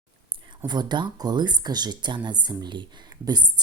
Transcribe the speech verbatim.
Вода – колиска життя на землі. Без